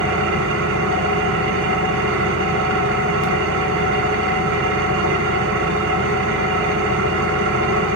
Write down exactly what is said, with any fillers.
(no speech)